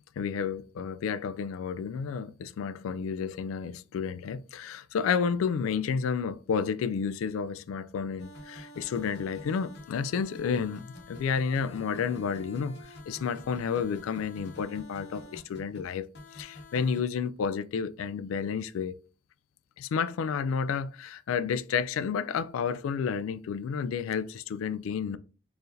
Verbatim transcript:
we have uh, we are talking about you know the smartphone uses in a student life. So I want to mention some positive uses of a smartphone in student life. You know uh, since um, we are in a modern world, you know smartphone have become an important part of student life. When used in positive and balanced way, smartphone are not a, a distraction but a powerful learning tool. You know they help student gain